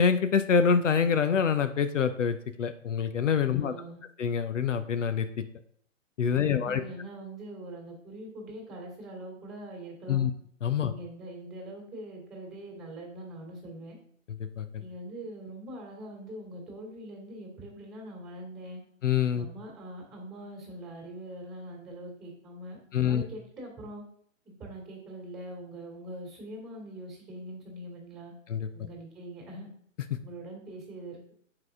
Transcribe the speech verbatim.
என்கிட்ட சேரணும்னு தயங்குறாங்க. ஆனா நான் பேச்சுவார்த்தை வச்சுக்கல. உங்களுக்கு என்ன வேணுமோ அத ம். மட்டும் செய்யுங்க அப்படின்னு அப்படியே நான் நிறுத்திக்கிட்டேன். இதுதான் என் கண்டிப்பாங்க. வாழ்க்கையில ஏன்னா வந்து ஒரு அந்த குருவிக்கூட்டையே கலைச்சிற அளவு கூட இருக்கலாம். ம். ஆமா. நீங்க இந்த இந்த அளவுக்கு இருக்கிறதே நல்லதுன்னு தான் நானும் சொல்வேன். கண்டிப்பா, நீங்க கண்டிப்பா. வந்து ரொம்ப அழகா வந்து உங்க தோல்வியிலேருந்து எப்படி எப்படிலாம் நான் வளர்ந்தேன். எங்க ம். அம்மா அ அம்மா சொல்ல அறிவுரைலாம் நான் அந்த அளவுக்கு கேட்காம, ம். முன்னாடி கேட்டுட்டு அப்புறம் இப்ப நான் கேட்கறதில்ல. உங்க உங்க சுயமா வந்து யோசிக்கிறீங்கன்னு சொன்னீங்க பார்த்தீங்களா? கண்டிப்பா. அங்க நிக்கிறீங்க. உங்களுடன் பேசியதற்கு